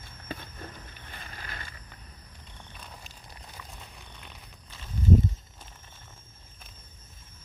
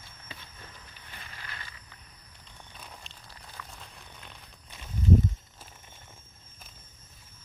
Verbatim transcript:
(no speech)